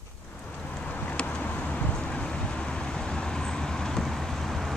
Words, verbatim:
(no speech)